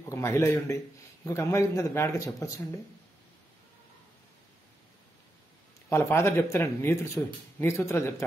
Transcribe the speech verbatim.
ఒక మహిళ ఉండి ఇంకొక అమ్మాయి గురించి అది బ్యాడ్గా చెప్పొచ్చండి? వాళ్ళ ఫాదర్ చెప్తారండి, నీతులు నీ సూత్రాలు చెప్తాడు.